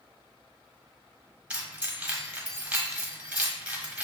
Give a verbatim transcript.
(no speech)